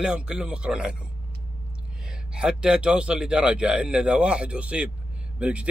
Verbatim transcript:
عليهم كلهم يقرون عنهم، حتى توصل لدرجة أن إذا واحد أصيب بالجديد